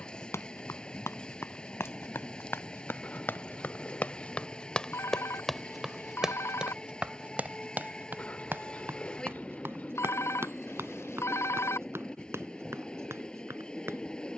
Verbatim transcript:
Wait.